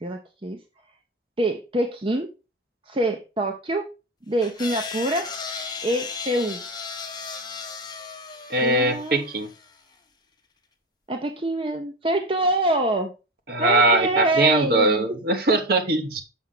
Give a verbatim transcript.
Pela que que é isso? P, Pequim. C, Tóquio. D, Singapura. E, Seul. É hum. Pequim. É Pequim mesmo. Acertou! Ai, tá vendo?